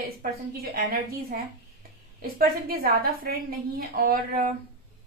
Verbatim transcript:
इस पर्सन की जो एनर्जीज हैं, इस पर्सन के ज्यादा फ्रेंड नहीं है और